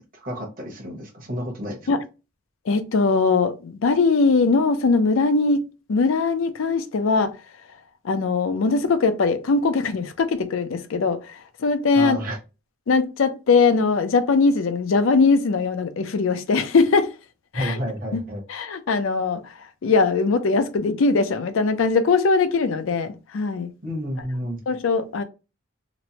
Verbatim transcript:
高かったりするんですか？そんなことないですか？あ、えっと、バリのその村に村に関しては、あの、ものすごくやっぱり観光客にふっかけてくるんですけど、その点、ああ、なっちゃって、あの、ジャパニーズじゃなくジャパニーズのようなえふりをして、はいはいはいはい。あの、いや、もっと安くできるでしょみたいな感じで交渉はできるので、はい。うんうあの、ん。交渉、あ